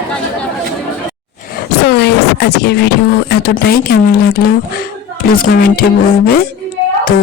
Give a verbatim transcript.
So guys, আজকের video এতটাই। কেমন লাগলো প্লিজ কমেন্টে বলবে।